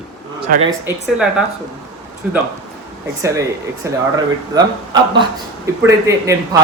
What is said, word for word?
Guys XL అట చూద్దాం, XL XL order పెట్టుదాం. అబ్బా ఇప్పుడైతే నేను